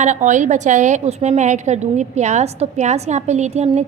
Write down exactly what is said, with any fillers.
हमारा ऑयल बचा है उसमें मैं ऐड कर दूंगी प्याज। तो प्याज यहाँ पे ली थी हमने